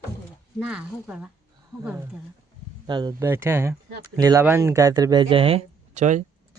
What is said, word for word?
ના શું કરવા શું કરવા દાદા બેઠા હે લીલાબાન ગાયત્રી બેઠા હે જોઈ